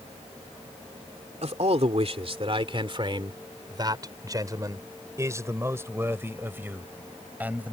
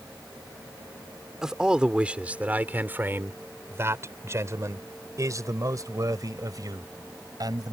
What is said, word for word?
Of all the wishes that I can frame, that, gentlemen, is the most worthy of you, and the